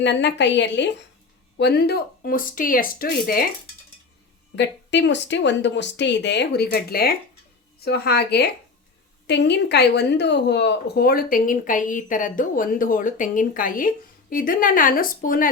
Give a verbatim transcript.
ನನ್ನ ಕೈಯಲ್ಲಿ ಒಂದು ಮುಷ್ಟಿಯಷ್ಟು ಇದೆ, ಗಟ್ಟಿ ಮುಷ್ಟಿ ಒಂದು ಮುಷ್ಟಿ ಇದೆ ಹುರಿಗಡಲೆ. ಸೊ ಹಾಗೆ ತೆಂಗಿನಕಾಯಿ, ಒಂದು ಹೋಳು ತೆಂಗಿನಕಾಯಿ, ಈ ಥರದ್ದು ಒಂದು ಹೋಳು ತೆಂಗಿನಕಾಯಿ, ಇದನ್ನು ನಾನು ಸ್ಪೂನಲ್ಲಿ